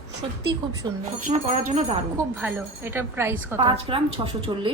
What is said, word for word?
সত্যি খুব সুন্দর, সবসময় পরার জন্য দারুণ, খুব ভালো। এটা প্রাইস কত? পাঁচ গ্রাম ছশো চল্লিশ।